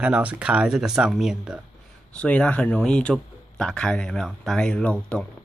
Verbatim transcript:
看到是卡在这个上面的，所以它很容易就打开了，有没有？打开一个漏洞。